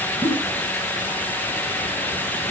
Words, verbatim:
(no speech)